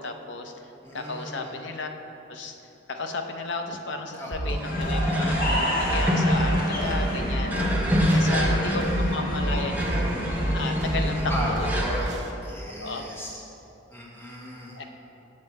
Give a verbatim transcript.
tapos kakausapin nila, tapos kakausapin nila ako, tapos parang sasabihin lang nila yung mga nangyayari sa akin nila, ganyan. Kasi hindi ko pumamalayan yung uh, tagal ng takbo.